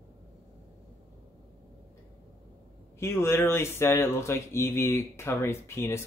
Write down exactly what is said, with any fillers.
He literally said it looked like Evie covering his penis